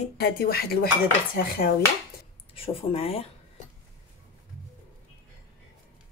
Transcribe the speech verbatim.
هذه واحد الوحده درتها خاويه، شوفوا معايا